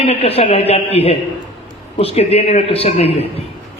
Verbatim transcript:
में कसर रह जाती है, उसके देने में कसर नहीं रहती।